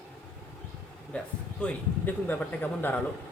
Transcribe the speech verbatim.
ব্যাস তৈরি। দেখুন ব্যাপারটা কেমন দাঁড়ালো।